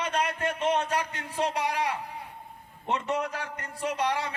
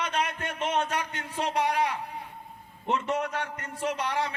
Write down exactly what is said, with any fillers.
आए थे दो हजार तीन सौ बारह और दो हजार तीन सौ बारह में